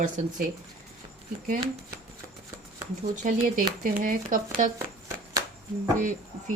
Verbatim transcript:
Person से, ठीक है। तो चलिए देखते हैं कब तक ये